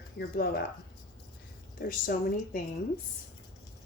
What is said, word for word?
your blowout. There's so many things